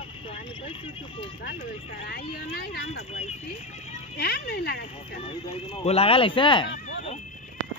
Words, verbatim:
আমি কই ছুটু কোকাল হই স্যার আইও নাই রামবাবু আইছি এমনি লাগাইছি ও লাগা লাইছে